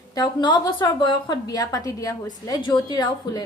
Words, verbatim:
তেওঁক ন বছৰ বয়সত বিয়া পাতি দিয়া হৈছিল জ্যোতি ৰাও ফুলে